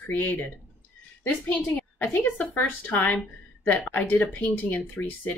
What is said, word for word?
created. This painting, I think it's the first time that I did a painting in three sitting.